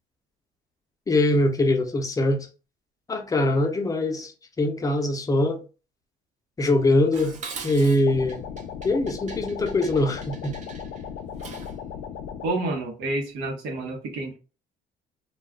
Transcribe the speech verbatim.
E aí, meu querido, tudo certo? Ah, cara, nada demais. Fiquei em casa só, jogando e... E é isso, não fiz muita coisa não. Pô, mano, esse final de semana eu fiquei